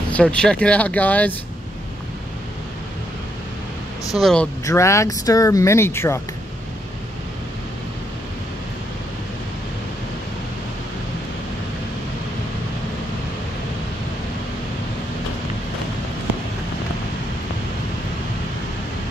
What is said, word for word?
So check it out, guys. It's a little dragster mini truck.